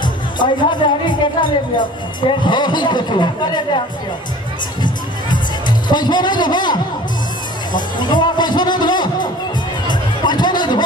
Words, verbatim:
पैसा देहरी केटा ले लिया करे दे हम पैसा नहीं देबा पैसा नहीं देबा पैसा नहीं देबा